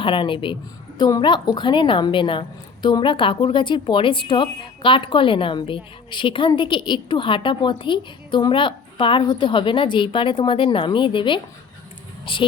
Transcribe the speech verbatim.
ভাড়া নেবে। তোমরা ওখানে নামবে না, তোমরা কাকুরগাছির পরের স্টপ কাঠকলে নামবে। সেখান থেকে একটু হাঁটা পথেই তোমরা পার হতে হবে না, যেই পারে তোমাদের নামিয়ে দেবে সেই